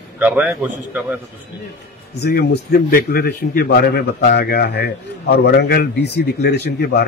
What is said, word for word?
कर रहे हैं, कोशिश कर रहे हैं, तो कुछ नहीं। जैसे कि मुस्लिम डिक्लेरेशन के बारे में बताया गया है और वरंगल बीसी डिक्लेरेशन के बारे